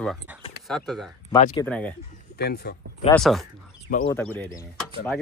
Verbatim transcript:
सात हजार। बाज कितने का? तीन सौ त्रै सौ वो तक दे देंगे।